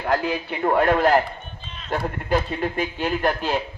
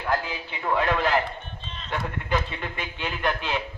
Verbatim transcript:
खाली चेंडू अडवलाय. तसंच रित्या चेंडू फेक केली जाते.